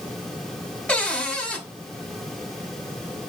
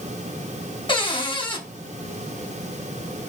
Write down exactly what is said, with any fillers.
(no speech)